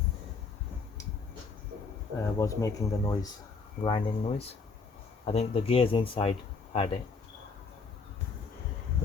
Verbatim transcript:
uh, was making the noise, grinding noise. I think the gears inside had it.